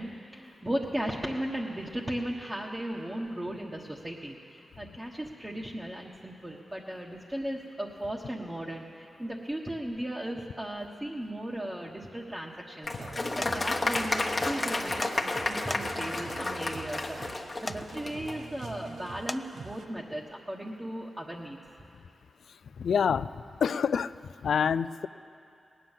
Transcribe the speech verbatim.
Both cash payment and digital payment have their own role in the society. Uh, cash is traditional and simple, but uh, digital is uh, fast and modern. In the future, India is uh, seeing more uh, digital transactions. The cash will still remain uh, in some states, some areas. The best way is uh, balance both methods according to our needs. Yeah, and